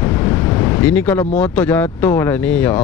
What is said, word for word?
Ini kalau motor jatuh lah ni, ya